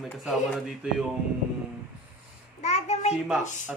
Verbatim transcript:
May kasama na dito yung C MAX at